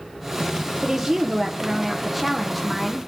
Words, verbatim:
It is you who have thrown out the challenge, mine.